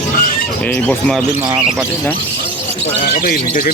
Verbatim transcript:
Eh, Boss Marvin, mga kapatid, ha? Mga kapatid,